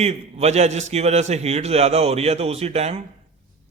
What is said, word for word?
वजह जिसकी वजह से हीट ज़्यादा हो रही है तो उसी टाइम